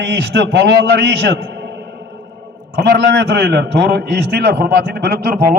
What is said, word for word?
Eshitib, polvonlar eshit. Qimirlamay turinglar. To'g'ri eshitinglar, hurmatingni bilib tur polvon.